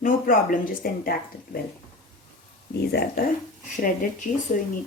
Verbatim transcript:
No problem, just intact it well. These are the shredded cheese, so you need